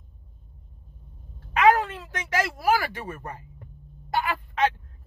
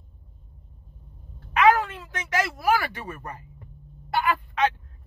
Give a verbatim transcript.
I don't even think they want to do it right. I, I,